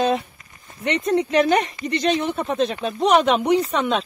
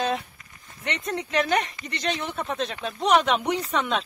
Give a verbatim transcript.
Zeytinliklerine gideceği yolu kapatacaklar. Bu adam, bu insanlar